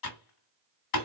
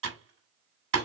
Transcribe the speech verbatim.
(no speech)